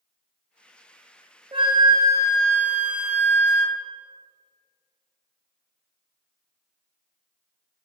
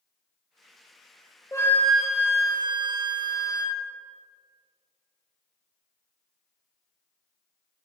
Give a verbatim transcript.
(no speech)